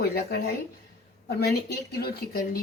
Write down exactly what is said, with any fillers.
कोयला कढ़ाई और मैंने एक किलो चिकन लिया।